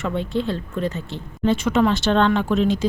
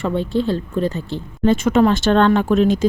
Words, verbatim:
সবাইকে হেল্প করে থাকি। ছোট মাছটা রান্না করে নিতে